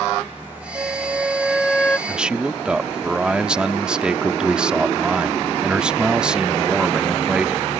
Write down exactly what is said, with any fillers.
As she looked up, her eyes unmistakably sought mine, and her smile seemed warm and inviting.